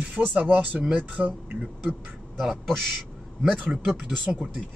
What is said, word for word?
Il faut savoir se mettre le peuple dans la poche, mettre le peuple de son côté.